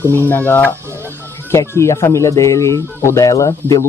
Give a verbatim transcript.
Mi naga quer que a família dele ou dela dê